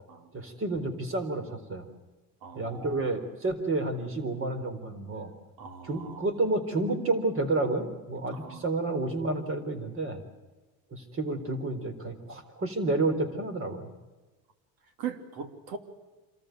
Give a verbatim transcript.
저 스틱은 좀 비싼 거로 샀어요. 아. 양쪽에 세트에 한 이십오만 원 정도 하는 거. 아. 중, 그것도 뭐 중급 정도 되더라고요. 뭐 아주 아. 비싼 건 한 오십만 원짜리도 있는데 그 스틱을 들고 이제 훨씬 내려올 때 편하더라고요. 그 보통